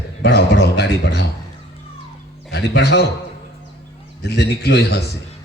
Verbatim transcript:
बढ़ाओ बढ़ाओ गाड़ी बढ़ाओ गाड़ी बढ़ाओ जल्दी निकलो यहाँ से।